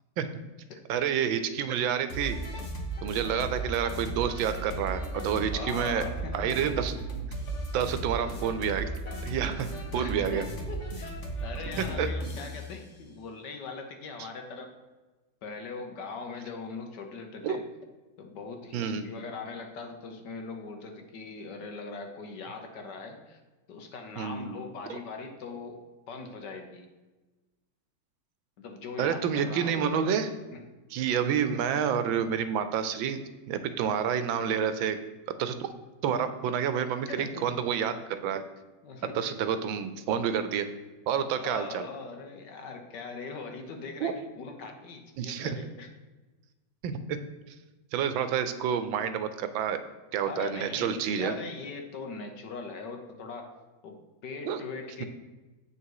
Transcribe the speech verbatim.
अरे ये हिचकी मुझे आ रही थी, तो मुझे लगा था कि लग रहा कोई दोस्त याद कर रहा है, और तो वो हिचकी में आ ही रही, तब तब से तुम्हारा फोन भी आ गया, या फोन भी आ गया। अरे यार क्या कहते हैं कि बोलने ही वाले थे कि हमारे तरफ पहले वो गांव में जब हम लोग छोटे छोटे थे तो बहुत हिचकी हम्म। वगैरह आने लगता था, तो उसमें लोग बोलते थे कि अरे लग रहा है कोई याद कर रहा है, तो उसका नाम हम्म। लो बारी बारी तो बंद हो जाएगी। मतलब जो अरे याद तुम कर रहा यकीन नहीं हो। मानोगे कि अभी मैं और मेरी माता श्री अभी तुम्हारा ही नाम ले रहे थे, और तब से तु, तुम्हारा फोन आ गया। मेरी मम्मी करी कौन तुमको याद कर रहा है, और तब से देखो तुम फोन भी कर दिए। और बताओ क्या हाल चाल। अरे यार क्या रे, वही तो देख रहे हैं कि फोन उठा के हिचकी में अरे। चलो थोड़ा सा इसको माइंड मत करना, क्या होता अरे है, नेचुरल नहीं चीज है। अरे ये तो नेचुरल है, वो तो थोड़ा वो पेट वेट के